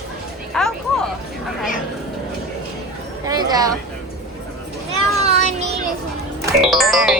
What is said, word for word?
Oh, cool. Okay. There you go. Now all I need is... Alright.